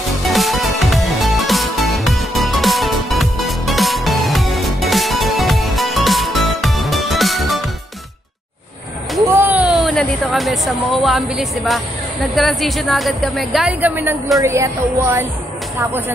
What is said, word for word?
Nandito kami sa M O A. Ang bilis, diba? Nag-transition agad kami. Galing kami ng Glorieta one. Tapos